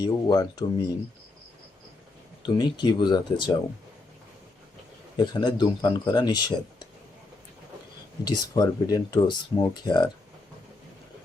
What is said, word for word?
You want to মিন, তুমি কি বোঝাতে চাও। এখানে ধূমপান করা নিষেধ। It is forbidden to smoke hair,